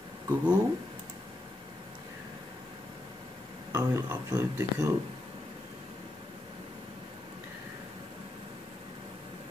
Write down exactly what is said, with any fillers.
Google. I will upload the code.